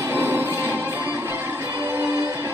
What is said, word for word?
(no speech)